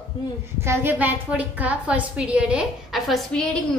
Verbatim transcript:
কালকে ম্যাথ পরীক্ষা ফার্স্ট পিরিয়ডে, আর ফার্স্ট পিরিয়ডে